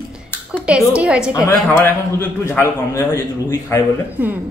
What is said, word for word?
খুব টেস্টি হয়েছে খেতে। আমাদের খাবার এখন শুধু একটু ঝাল কম দেওয়া হয় যেহেতু রুহি খায় বলে। হুম